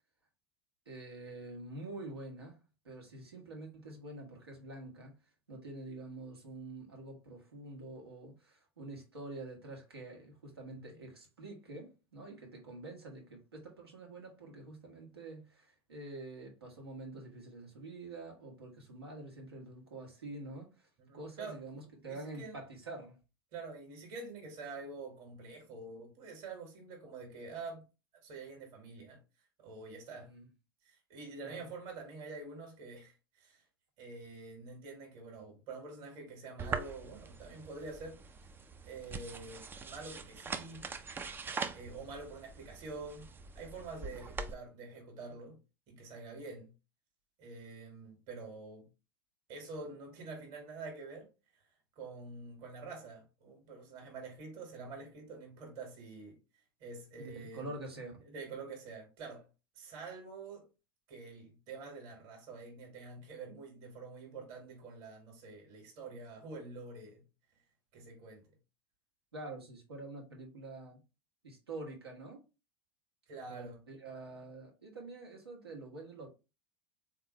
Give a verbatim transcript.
eh, muy buena, pero si simplemente es buena porque es blanca, no tiene, digamos, un, algo profundo o una historia detrás que justamente explique, ¿no? Y que te convenza de que esta persona es buena porque justamente eh, pasó momentos difíciles de su vida o porque su madre siempre le educó así, ¿no? Ujú. Cosas, Claro, digamos, que te ni hagan siquiera, empatizar. claro, y ni siquiera tiene que ser algo complejo, puede ser algo simple como de que, ah, soy alguien de familia, o ya está. Mm, Y de la misma claro. forma también hay algunos que eh, no entienden que, bueno, para un personaje que sea malo, bueno, también podría ser eh, malo porque sí, eh, o malo por una explicación. Hay formas de, ejecutar, de ejecutarlo y que salga bien. Eh, pero eso no tiene al final nada que ver con, con la raza. Un personaje mal escrito será mal escrito, no importa si es Del color eh, que sea. de color que sea. Claro, salvo que el tema de la raza o etnia tengan que ver muy, de forma muy importante con la, no sé, la historia o el lore que se cuente. Claro, si fuera una película histórica, ¿no? Claro. Podría... Y también eso de lo bueno y lo